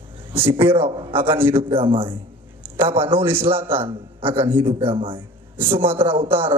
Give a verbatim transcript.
Si Perak akan hidup damai. Tapanuli Selatan akan hidup damai. Sumatera Utara